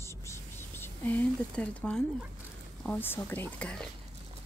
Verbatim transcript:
And the third one, also great girl.